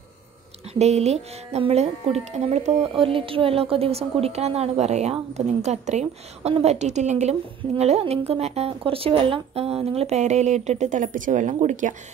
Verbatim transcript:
Daily നമ്മൾ കുടി നമ്മളിപ്പോൾ ഒരു ലിറ്റർ വെള്ളമൊക്കെ ദിവസം കുടിക്കണം എന്നാണ് പറയുക. അപ്പോൾ നിങ്ങൾക്ക് അത്രയും ഒന്നും പറ്റിയിട്ടില്ലെങ്കിലും നിങ്ങൾ നിങ്ങൾക്ക് കുറച്ച് വെള്ളം നിങ്ങൾ പേരയിലിട്ടിട്ട് തിളപ്പിച്ച വെള്ളം കുടിക്കുക.